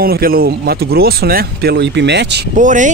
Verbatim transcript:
pelo Mato Grosso, né? Pelo IPMET. Porém,